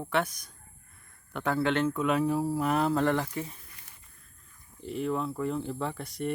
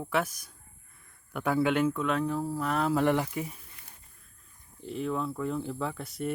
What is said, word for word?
Bukas tatanggalin ko lang yung mga malalaki, iiwan ko yung iba kasi